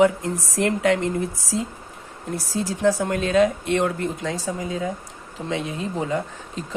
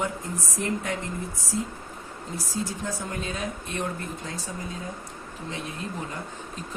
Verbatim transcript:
Work in same time in विच सी, यानी सी जितना समय ले रहा है ए और बी उतना ही समय ले रहा है। तो मैं यही बोला कि